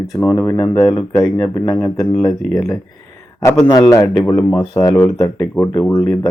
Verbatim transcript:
കഴിച്ചണോന് പിന്നെ എന്തായാലും കഴിഞ്ഞാൽ പിന്നെ അങ്ങനെ തന്നെയല്ല ചെയ്യല്ലേ. അപ്പം നല്ല അടിപൊളി മസാല പോലെ തട്ടിക്കൂട്ടി ഉള്ളിയും